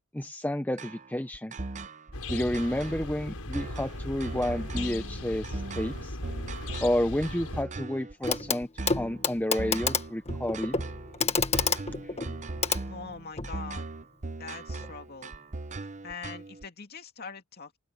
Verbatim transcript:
instant gratification. Do you remember when you had to rewind V H S tapes? Or when you had to wait for a song to come on the radio to record it? Oh my god, that struggle. And if the D J started talking